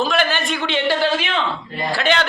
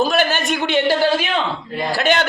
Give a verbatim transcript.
உங்களை நேசிக்கக்கூடிய எந்த தகுதியும் கிடையாது.